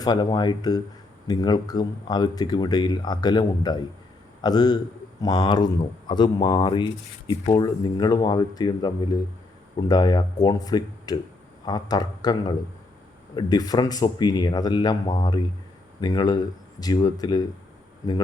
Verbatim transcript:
ഫലമായിട്ട് നിങ്ങൾക്കും ആ വ്യക്തിക്കുമിടയിൽ അകലമുണ്ടായി. അത് മാറുന്നു. അത് മാറി ഇപ്പോൾ നിങ്ങളും ആ വ്യക്തിയും തമ്മിൽ ഉണ്ടായ കോൺഫ്ലിക്റ്റ്, ആ തർക്കങ്ങൾ, ഡിഫറൻസ് ഒപ്പീനിയൻ അതെല്ലാം മാറി നിങ്ങൾ ജീവിതത്തിൽ നിങ്ങൾ